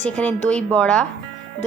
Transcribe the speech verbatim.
সেখানে দই বড়া